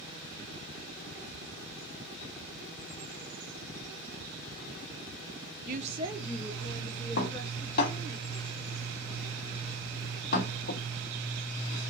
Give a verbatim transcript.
You said you were going to be a Presbyterian.